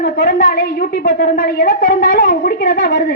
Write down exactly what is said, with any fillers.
திறந்தாலே யூடியூப் திறந்தாலே எதை திறந்தாலும் அவங்க குடிக்கிறதா வருது.